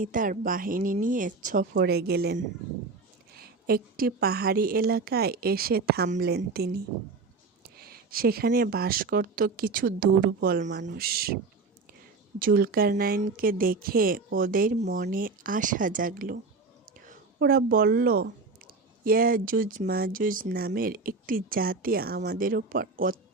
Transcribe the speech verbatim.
তার বাহিনী নিয়ে সফরে গেলেন। একটি পাহাড়ি এলাকায় এসে থামলেন তিনি। সেখানে বাস করত কিছু দুর্বল মানুষ। জুলকারনাইনকে দেখে ওদের মনে আশা জাগল। ওরা বলল, ইয়াজুজ মাজুজ নামের একটি জাতি আমাদের উপর